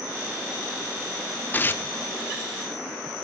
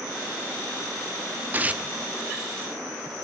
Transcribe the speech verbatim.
(no speech)